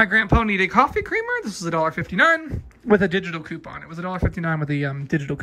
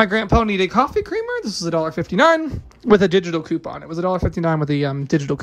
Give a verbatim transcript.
My grandpa needed a coffee creamer. This was a dollar fifty-nine with a digital coupon. It was a dollar fifty-nine with a um, digital coupon.